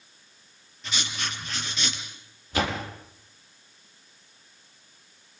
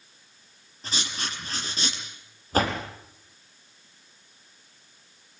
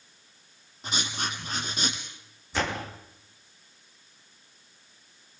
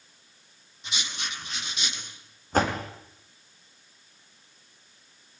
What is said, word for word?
(no speech)